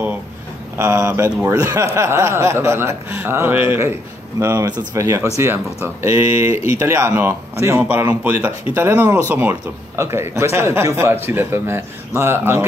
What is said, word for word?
Uh, bad word. Ah, tabarnak. Ah, ok. No, mi sto svegliando. Oh sì, è importante. E italiano, andiamo sì. a parlare un po' di italiano. Italiano non lo so molto. Ok, questo è più facile per me, ma no. anche